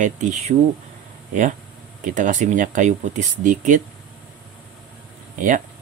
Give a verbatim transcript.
pakai tisu ya. Kita kasih minyak kayu putih sedikit ya.